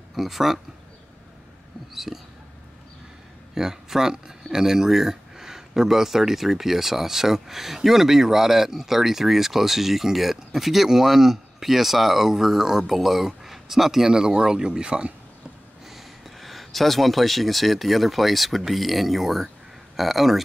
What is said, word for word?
on the front. Let's see. Yeah, front and then rear. They're both thirty-three P S I. So you want to be right at thirty-three as close as you can get. If you get one P S I over or below, it's not the end of the world, you'll be fine. So that's one place you can see it. The other place would be in your uh, owner's